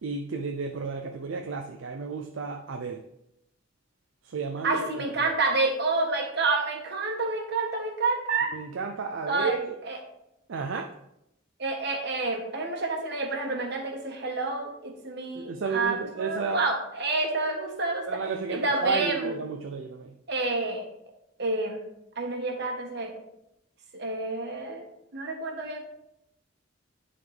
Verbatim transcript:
Y que de, de, pero de la categoría clásica, a mí me gusta Adele. Soy amante. Ay, sí, me encanta Adele. Oh my God, me encanta, me encanta, me encanta. Me encanta Adele. Oh, eh, Ajá. Eh, eh, eh, hay muchas canciones, por ejemplo, me encanta que dice Hello, it's me. Esa, uh, esa, wow, esa me gusta, me gusta. Y también, me gusta mucho de ella también. Eh, eh, hay una que canta, eh, no recuerdo bien.